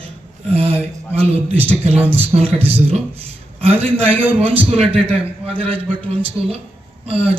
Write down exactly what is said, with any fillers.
ಮಾಲೂರು ಡಿಸ್ಟಿಕ್ಕಲ್ಲಿ ಒಂದು ಸ್ಕೂಲ್ ಕಟ್ಟಿಸಿದ್ರು. ಅದರಿಂದಾಗಿ ಅವರು ಒಂದು school at A time, Vadiraj Bhat ಒಂದು ಸ್ಕೂಲು,